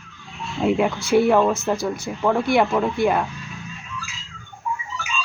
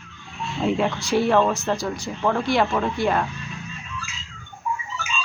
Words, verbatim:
এই দেখো সেই অবস্থা চলছে, পরকীয়া পরকীয়া।